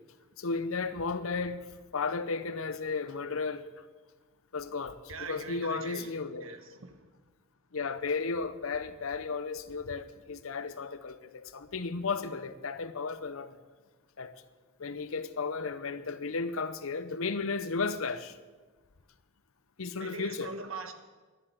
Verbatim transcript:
So in that, mom died, father taken as a murderer was gone. So Yeah, because he he went to the always jail. knew that. Yes. Yeah, Barry, Barry, Barry always knew that his dad is not the culprit. Like something impossible. Like that time, powers were not there. That when he gets power and when the villain comes here, the main villain is Reverse Flash. He's from the Maybe he's from future. the past.